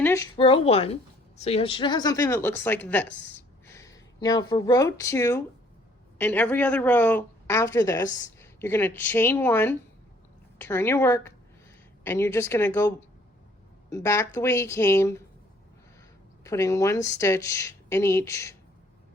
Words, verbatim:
finished row one, so you should have something that looks like this. Now for row two and every other row after this, you're going to chain one, turn your work, and you're just going to go back the way you came, putting one stitch in each